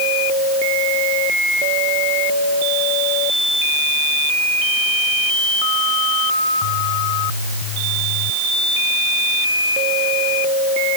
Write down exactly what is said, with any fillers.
(no speech)